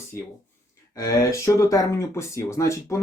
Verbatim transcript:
посіву. Щодо термінів посіву, значить, по